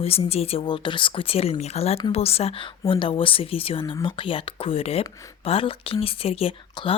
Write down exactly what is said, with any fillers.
өзінде де ол дұрыс көтерілмей қалатын болса, онда осы видеоны мұқият көріп, барлық кеңестерге құлақ